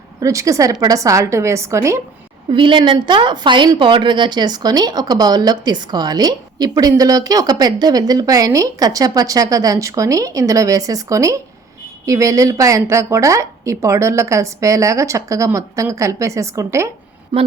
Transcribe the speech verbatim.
రుచికి సరిపడా సాల్ట్ వేసుకొని వీలైనంత ఫైన్ పౌడర్గా చేసుకొని ఒక బౌల్లోకి తీసుకోవాలి. ఇప్పుడు ఇందులోకి ఒక పెద్ద వెల్లుల్లిపాయని కచ్చా పచ్చాగా దంచుకొని ఇందులో వేసేసుకొని ఈ వెల్లుల్లిపాయ అంతా కూడా ఈ పౌడర్లో కలిసిపోయేలాగా చక్కగా మొత్తంగా కలిపేసేసుకుంటే